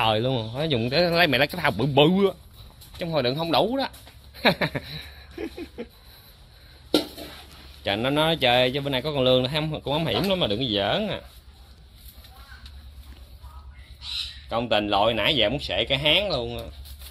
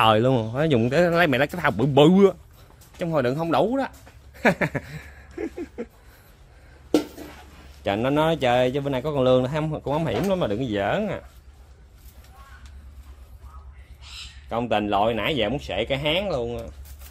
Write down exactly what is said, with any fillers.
Trời luôn, nó dùng cái lấy mày lấy cái thao bự bự á, trong hồi đựng không đủ đó. Trời nó nói trời cho bên này có con lương không, con ấm hiểm lắm mà đừng có giỡn à. Công tình lội nãy giờ muốn xệ cái háng luôn.